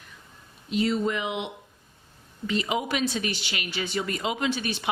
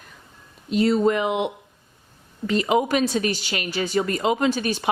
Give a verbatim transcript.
you will be open to these changes. You'll be open to these